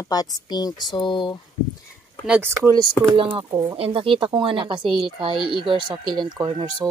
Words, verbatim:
Pat's Pink. So, nag-scroll-scroll lang ako. And nakita ko nga na naka-sale kay Igor Succulent Corner. So,